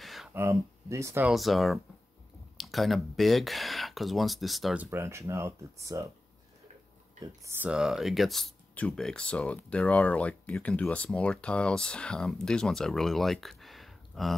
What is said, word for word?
Um, these styles are kind of big because once this starts branching out, it's uh, it's uh, it gets too big. So there are, like, you can do a smaller tiles. Um, these ones I really like.